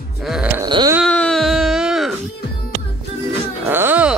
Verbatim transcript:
Oh.